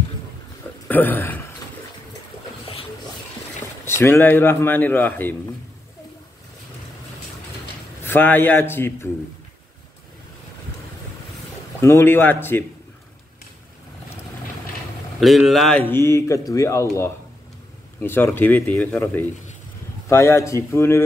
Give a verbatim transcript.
Bismillahirrahmanirrahim. Fayajibu nuli wajib lillahi kedue Allah ngisor dhewe dhewe sira dhewe. Fayajibu